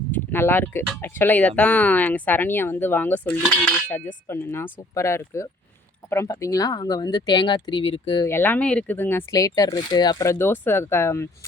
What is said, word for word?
நல்லாயிருக்கு. ஆக்சுவலாக இதை தான் எங்கள் சரணியை வந்து வாங்க சொல்லி சஜஸ்ட் பண்ணுனா. சூப்பராக இருக்குது. அப்புறம் பார்த்திங்களா அங்கே வந்து தேங்காய் திருவி இருக்குது, எல்லாமே இருக்குதுங்க. ஸ்லேட்டர் இருக்குது, அப்புறம் தோசை க